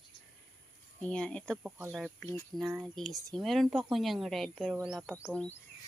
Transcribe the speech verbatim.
Ayan, ito po color pink na daisy. Meron pa ako niyang red pero wala pa pong